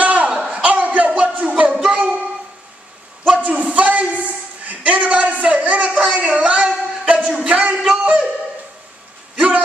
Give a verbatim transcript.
God. I don't care what you go through, what you face. Anybody say anything in life that you can't do it, you don't